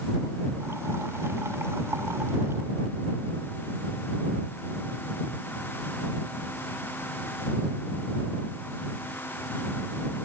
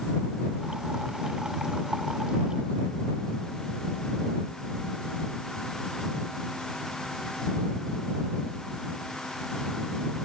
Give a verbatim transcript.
(no speech)